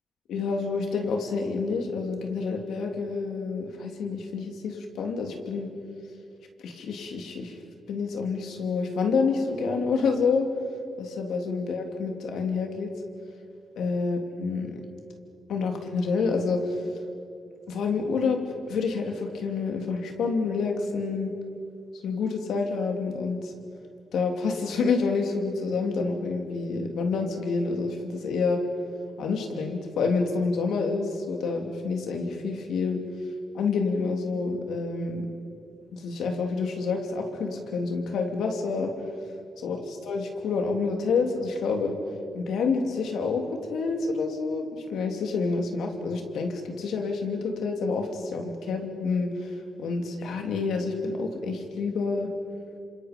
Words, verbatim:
Ja, so, ich denke auch sehr ähnlich. Also, generell Berge, weiß ich nicht, finde ich jetzt nicht so spannend. Also, ich bin ich ich ich ich ich bin jetzt auch nicht so ich wandere nicht so gerne oder so, was ja bei so 'nem Berg mit einhergeht. Ähm, und auch generell, also, vor allem im Urlaub würde ich halt einfach gerne einfach entspannen, relaxen, so 'ne gute Zeit haben und da passt es für mich auch nicht so gut zusammen, dann noch irgendwie wandern zu gehen. Also, ich finde das eher anstrengend, vor allem wenn's noch im Sommer ist, so da finde ich's eigentlich viel, viel angenehmer so, ähm, sich einfach, wie du schon sagst, abkühlen zu können, so im kalten Wasser. So, das ist deutlich cooler und auch in Hotels. Also, ich glaube, in Bergen gibt's sicher auch Hotels oder so. Ich bin mir gar nicht sicher, wie man das macht. Also, ich denke, es gibt sicher welche mit Hotels, aber oft ist es ja auch mit Campen und ja, ne, also, ich bin auch echt lieber